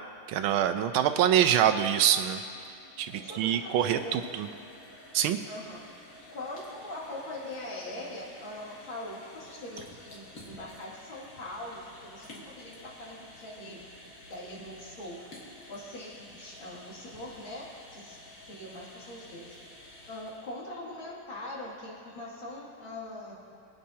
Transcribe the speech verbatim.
Que era, não estava planejado isso, né? Tive que correr tudo. Sim? Aham. Quando a companhia aérea ah, falou que vocês teriam que embarcar de São Paulo, porque vocês não poderiam embarcar no Rio de Janeiro, daí no show, vocês, ah, o senhor, né, que seriam mais passageiros, ah, contra-argumentaram que a informação ah,